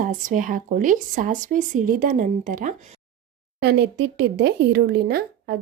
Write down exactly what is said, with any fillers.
ಸಾಸಿವೆ ಹಾಕೊಳ್ಳಿ. ಸಾಸಿವೆ ಸಿಡಿದ ನಂತರ ನಾನು ಎತ್ತಿಟ್ಟಿದ್ದೆ ಈರುಳ್ಳಿನ